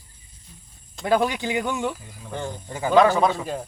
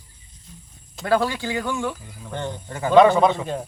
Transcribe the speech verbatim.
বেটা ফলকে কি লিখে কোন দো এটা বারোশো বারোশো